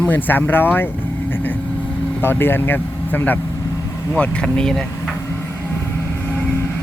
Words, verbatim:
หมื่นสามร้อยต่อเดือนครับสำหรับงวดคันนี้นะ